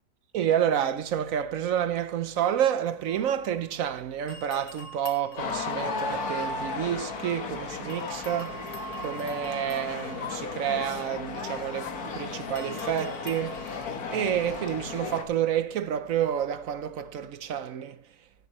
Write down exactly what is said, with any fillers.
E allora diciamo che ho preso la mia console, la prima a tredici anni, ho imparato un po' come si mettono a tempi i dischi, come si mixa, come si crea, diciamo, le- i principali effetti e quindi mi sono fatto le orecchie proprio da quando ho quattordici anni.